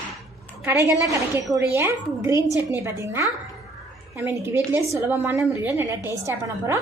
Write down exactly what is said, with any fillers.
கடைகளில் கிடைக்கக்கூடிய க்ரீன் சட்னி பார்த்திங்கன்னா நம்ம இன்றைக்கி வீட்டிலே சுலபமான முறையில் நல்லா டேஸ்ட்டாக பண்ண போகிறோம்.